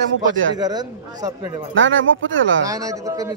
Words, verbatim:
मोफत नाही नाही मोफत त्याला नाही नाही तिथं कमी